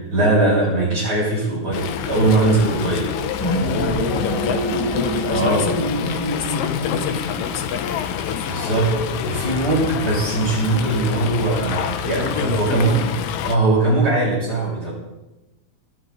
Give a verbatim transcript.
لا لا لا، ما يجيش حاجه فيه في الاوبايد. اول مره انزل الاوبايد. ده بجد ما اه شفتش والله. بس كنت نازل في حمام سباحه بالظبط. في موج بس مش الموج اللي هو يعني. ممكن هو كموج. اه هو كموج عالي بصراحه.